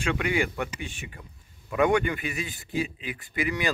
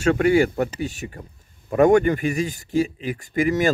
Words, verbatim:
Привет подписчикам! Проводим физический эксперимент.